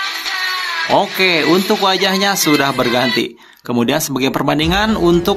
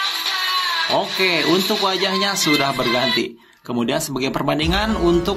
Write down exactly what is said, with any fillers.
Oke, untuk wajahnya sudah berganti. Kemudian sebagai perbandingan untuk